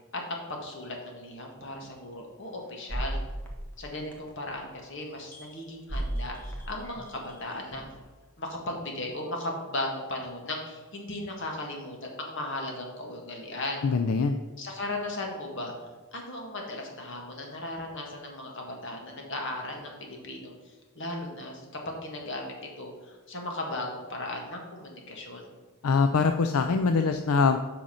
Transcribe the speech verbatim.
at ang pagsulat ng liham para sa guro o opisyal. Sa ganitong paraan kasi mas nagiging handa ang mga kabataan na makapagbigay o makabagong panahon ng hindi nakakalimutan ang mahalagang kaugalian. Ang ganda yan. Sa karanasan mo ba, ano ang madalas na hamon na nararanasan ng mga kabataan na nag-aaral ng Pilipino, lalo na kapag ginagamit ito sa makabagong paraan ng komunikasyon? Ah, para po sa akin madalas na